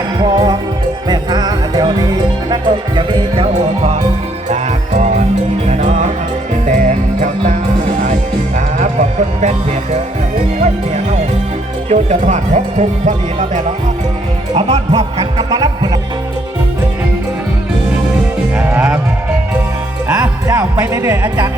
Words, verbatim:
พอแม่ค้าเดี๋ยวนี้นักก็จะมีเจ้าของตาก่อนนะน้องแต่งชาวใต้ครับขอบคุณแฟนเพจเด้อโอ้ยเมียเฮาจูจนหอดหกทุ่มพอดีมาแต่เนาะเอานอนพร้อมกันกับมาลับคนละครับอ่ะเจ้าไปเรื่อยๆอาจารย์